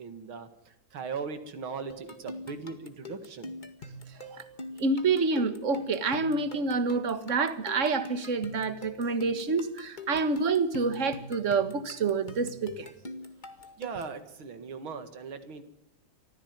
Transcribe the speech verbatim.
in the Coyote chronology. It's a brilliant introduction. Imperium. Okay, I am making a note of that. I appreciate that recommendations. I am going to head to the bookstore this weekend. Yeah, excellent. You must. And let me